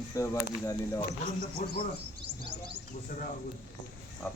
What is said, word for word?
सहभागी झालेले आहोत.